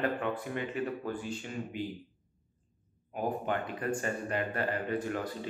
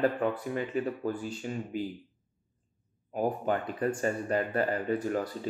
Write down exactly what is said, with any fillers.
approximately the position B of particle such that the average velocity